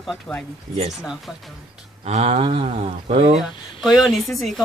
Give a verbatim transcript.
Watu waje. Yes. Na wafuata watu. Ah, kwa hiyo kwa hiyo ni sisi